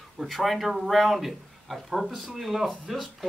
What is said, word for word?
We're trying to round it. I purposely left this point